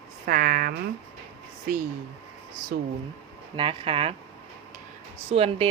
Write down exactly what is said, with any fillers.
สามสี่ศูนย์นะคะส่วนเด่น